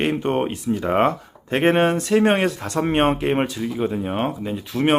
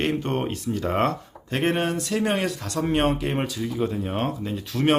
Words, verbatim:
게임도 있습니다. 대개는 세 명에서 다섯 명 게임을 즐기거든요. 근데 이제 두 명